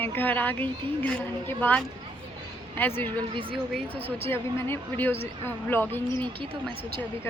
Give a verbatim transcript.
मैं घर आ गई थी। घर आने के बाद एज़ यूजुअल बिज़ी हो गई, तो सोची अभी मैंने वीडियोज़ व्लॉगिंग ही नहीं की, तो मैं सोची अभी